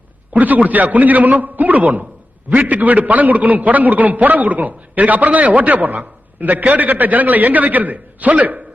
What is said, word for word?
குடிச்சு குடிச்சியா குனிஞ்சு முன்னும் கும்பிடு போடணும். வீட்டுக்கு வீடு பணம் கொடுக்கணும், குடம் கொடுக்கணும், புடவை கொடுக்கணும். இதுக்கு அப்புறம் தான் ஓட்டே போடுறான். இந்த கேடு கட்ட ஜனங்களை எங்க வைக்கிறது சொல்லு.